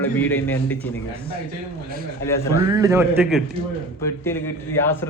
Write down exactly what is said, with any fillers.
വീട് എന്നെ അണ്ടിച്ച് ഫുള്ള് ഞാൻ ഒറ്റ കെട്ടി പെട്ടിയിൽ കെട്ടി യാത്ര